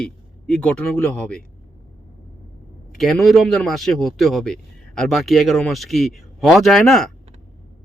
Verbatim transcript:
এই ঘটনাগুলো হবে? কেনই রমজান মাসে হতে হবে? আর বাকি এগারো মাস কি হওয়া যায় না?